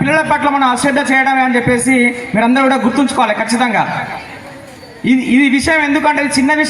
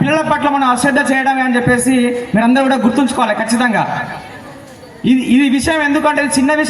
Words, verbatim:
పిల్లల పట్ల మనం అశ్రద్ధ చేయడమే అని చెప్పేసి మీరందరూ కూడా గుర్తుంచుకోవాలి ఖచ్చితంగా. ఇది ఇది విషయం ఎందుకంటే చిన్న విషయం